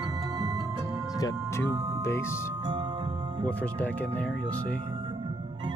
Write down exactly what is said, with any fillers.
It's got two bass woofers back in there, you'll see.